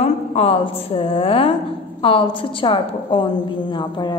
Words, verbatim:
altı. altı çarpı on bin ne yapar